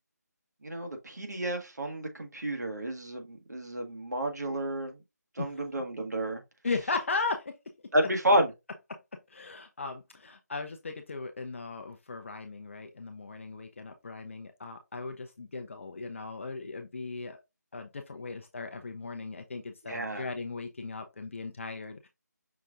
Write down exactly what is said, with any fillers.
You know, the P D F on the computer is a is a modular dum dum dum dum der. Yeah. That'd be fun. Um, I was just thinking too in the for rhyming, right? In the morning, waking up rhyming, uh, I would just giggle, you know. It it'd be a different way to start every morning. I think instead of Yeah. dreading waking up and being tired.